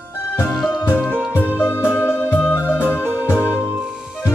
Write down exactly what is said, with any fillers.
(no speech)